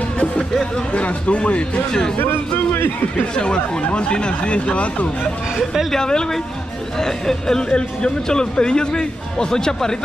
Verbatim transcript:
Eras tú, güey, pinche. Eras tú, güey. Pinche hueculón, tiene así este vato. El de Abel, güey. El, el, el, yo me echo los pedillos, güey. O soy chaparrito.